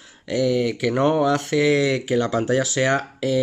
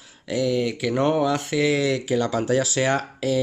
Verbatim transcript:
eh, que no hace que la pantalla sea... Eh,